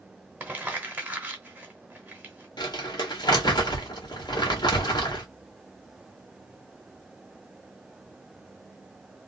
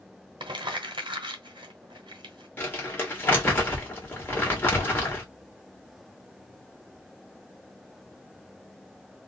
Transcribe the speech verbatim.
(no speech)